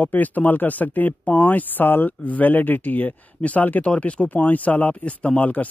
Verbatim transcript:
पे इस्तेमाल कर सकते हैं। पाँच साल वैलिडिटी है, मिसाल के तौर पे इसको पाँच साल आप इस्तेमाल कर सकते हैं।